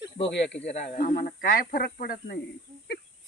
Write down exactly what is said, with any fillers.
बघूया किती राग. आम्हाला काय फरक पडत नाही.